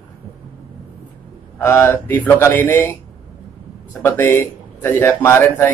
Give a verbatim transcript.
Uh, di vlog kali ini seperti janji saya kemarin, saya